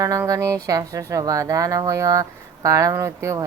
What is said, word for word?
रणांगणी शास्त्रशोभा दान होय काळ मृत्यू